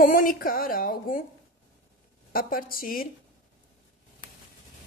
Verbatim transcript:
comunicar algo a partir